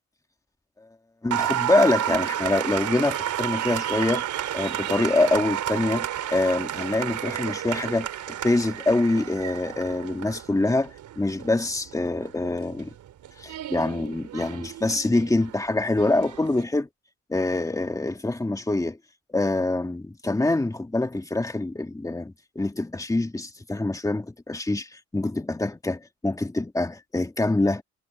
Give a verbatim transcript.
خد بالك يعني احنا لو لو جينا فكرنا فيها شوية آه، بطريقة أو التانية، آه، هنلاقي إن الفراخ المشوية حاجة بيزك قوي آه، آه، للناس كلها. مش بس آه، آه، يعني يعني مش بس ليك انت حاجة حلوة، لا، وكله بيحب آه، آه، الفراخ المشوية. آم، كمان خد بالك الفراخ ال- ال- اللي بتبقى شيش، بس الفراخ المشوية ممكن تبقى شيش، ممكن تبقى تكة، ممكن تبقى آه، كاملة.